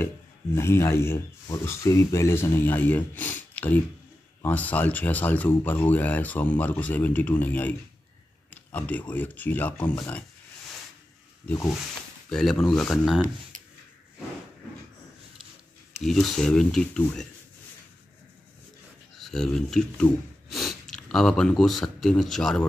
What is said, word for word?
नहीं आई है और उससे भी पहले से नहीं आई है, करीब पाँच साल छः साल से ऊपर हो गया है, सोमवार को सेवेंटी टू नहीं आई। अब देखो एक चीज़ आपको हम बताएं, देखो पहले अपन को क्या करना है, ये जो सेवेंटी टू है सेवेंटी टू, अब अपन को सत्ते में चार